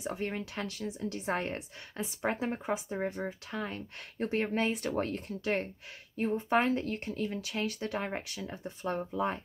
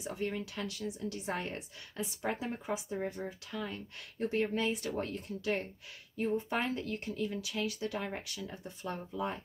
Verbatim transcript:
of your intentions and desires and spread them across the river of time, you'll be amazed at what you can do. You will find that you can even change the direction of the flow of life.